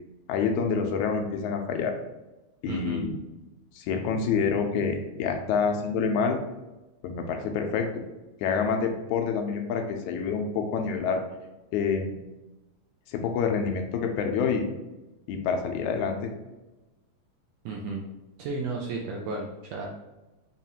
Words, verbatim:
ahí es donde los órganos empiezan a fallar. Ujú. Y si él consideró que ya está haciéndole mal, pues me parece perfecto. Que haga más deporte también para que se ayude un poco a nivelar eh, ese poco de rendimiento que perdió y, y para salir adelante. Ujú. Sí, no, sí, tal cual. Ya.